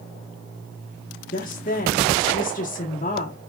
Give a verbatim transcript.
Just then, Mister Simba